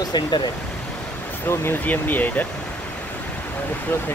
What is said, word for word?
Centre है, ISRO museum भी है इधर। इसरो